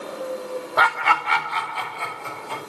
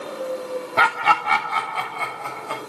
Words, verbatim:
(no speech)